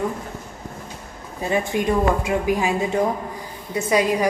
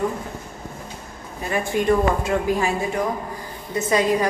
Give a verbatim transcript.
There are three door wardrobe behind the door. This side you have